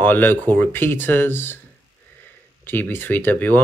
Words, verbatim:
our local repeaters, G B three W